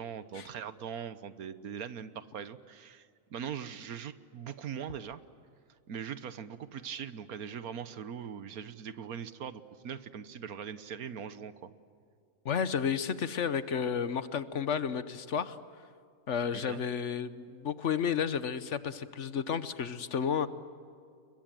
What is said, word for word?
en très ardent, enfin, des, des LAN même parfois et tout. Maintenant, je joue beaucoup moins déjà, mais je joue de façon beaucoup plus chill, donc à des jeux vraiment solo où il s'agit juste de découvrir une histoire, donc au final, c'est comme si bah, je regardais une série, mais en jouant, quoi. Ouais, j'avais eu cet effet avec euh, Mortal Kombat, le mode histoire. Euh, Ok. J'avais beaucoup aimé, et là j'avais réussi à passer plus de temps parce que justement,